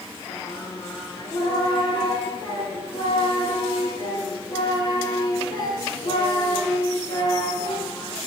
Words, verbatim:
(no speech)